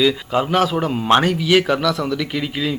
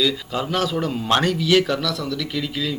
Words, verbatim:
கருணாஸோட மனைவியே கருணாஸை வந்துட்டு கிளி கிளி